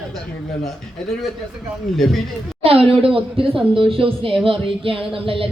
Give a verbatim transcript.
അവരോട് ഒത്തിരി സന്തോഷവും സ്നേഹവും അറിയിക്കുകയാണ് നമ്മളെല്ലാവരും.